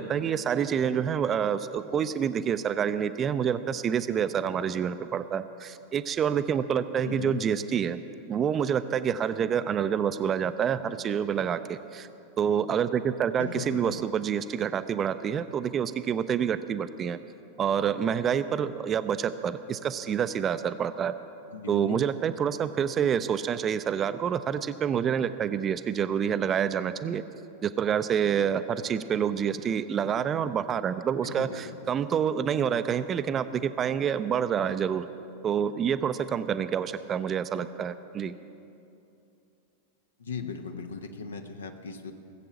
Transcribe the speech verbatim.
लगता है कि ये सारी चीज़ें जो हैं अ, स कोई सी भी देखिए सरकारी नीति है, मुझे लगता है सीधे-सीधे असर हमारे जीवन पे पड़ता है। एक चीज़ और देखिए मुझको लगता है कि जो जीएसटी है, वो मुझे लगता है कि हर जगह अनर्गल वसूला जाता है, हर चीज़ों पे लगा के। तो अगर देखिए सरकार किसी भी वस्तु पर जीएसटी घटाती-बढ़ाती है, तो देखिए उसकी कीमतें भी घटती-बढ़ती हैं और महँगाई पर या बचत पर इसका सीधा-सीधा असर पड़ता है। तो मुझे लगता है थोड़ा-सा फिर से सोचना चाहिए सरकार को और हर चीज़ पे मुझे नहीं लगता कि जीएसटी ज़रूरी है, लगाया जाना चाहिए। जिस प्रकार से हर चीज़ पे लोग जीएसटी लगा रहे हैं और बढ़ा रहे हैं, मतलब उसका कम तो नहीं हो रहा है कहीं पे, लेकिन आप देखिए पाएँगे बढ़ रहा है ज़रूर। तो ये थोड़ा-सा कम करने की आवश्यकता है, मुझे ऐसा लगता है। जी। जी, बिल्कुल, बिल्कुल। देखिए, मैं जो है आपकी इस